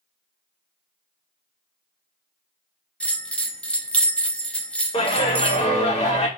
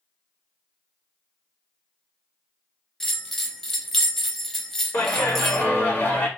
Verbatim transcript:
(no speech)